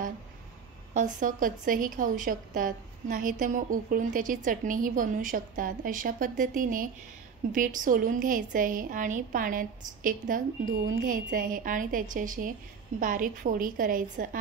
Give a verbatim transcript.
असं कच्चंही खाऊ शकतात, नाही तर मग उकळून त्याची चटणीही बनवू शकतात। अशा पद्धतीने बीट सोलून घ्यायचं आहे आणि पाण्यात एकदा धुवून घ्यायचं आहे आणि त्याचे असे बारीक फोडी करायचं